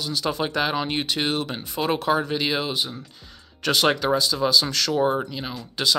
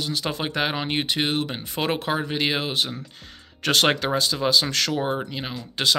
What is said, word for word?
and stuff like that on YouTube and photo card videos, and just like the rest of us, I'm sure, you know, decide